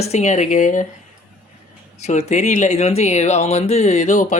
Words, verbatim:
இன்ட்ரெஸ்டிங்காக இருக்குது. ஸோ தெரியல, இது வந்து அவங்க வந்து ஏதோ